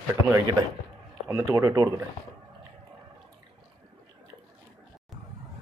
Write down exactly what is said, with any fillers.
പെട്ടെന്ന് കഴിക്കട്ടെ, എന്നിട്ട് കൂടെ ഇട്ട് കൊടുക്കട്ടെ.